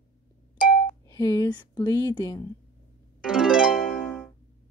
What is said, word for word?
He's bleeding.